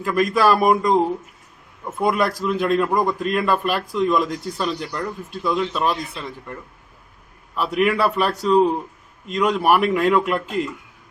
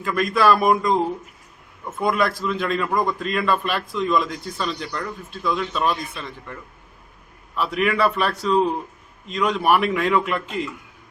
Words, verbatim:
ఇంకా మిగతా amount four lakhs గురించి అడిగినప్పుడు ఒక త్రీ అండ్ హాఫ్ ల్యాక్స్ ఇవాళ తెచ్చిస్తానని చెప్పాడు, ఫిఫ్టీ థౌసండ్ తర్వాత ఇస్తానని చెప్పాడు. ఆ త్రీ అండ్ హాఫ్ ల్యాక్స్ ఈరోజు మార్నింగ్ నైన్ ఓ క్లాక్కి